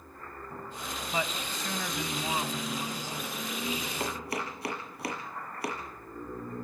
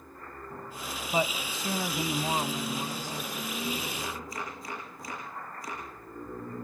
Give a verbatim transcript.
But sooner than tomorrow.